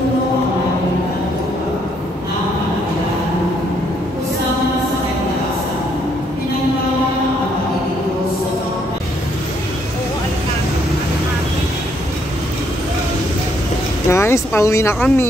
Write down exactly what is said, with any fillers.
Guys, pauwi na kami.